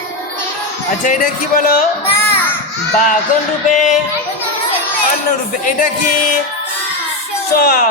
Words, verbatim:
আচ্ছা এটা কি বলো? বা কোন রূপে? অন্য রূপে। এটা কি? চ।